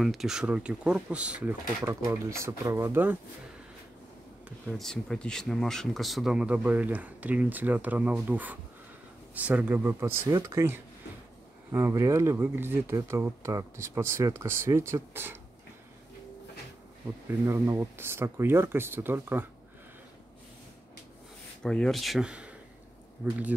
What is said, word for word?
Довольно-таки широкий корпус, легко прокладываются провода. Такая вот симпатичная машинка. Сюда мы добавили три вентилятора на вдув с эр гэ бэ подсветкой. А в реале выглядит это вот так. То есть подсветка светит вот примерно вот с такой яркостью, только поярче выглядит